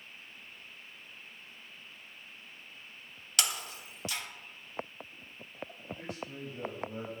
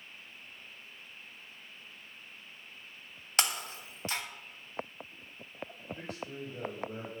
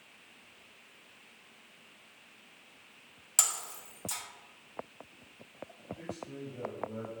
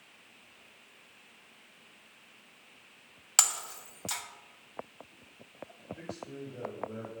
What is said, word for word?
Fixed rate of that